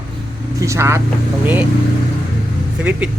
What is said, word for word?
ที่ชาร์จตรงนี้สวิตช์ปิด